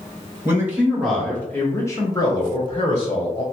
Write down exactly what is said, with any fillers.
When the king arrived, a rich umbrella or parasol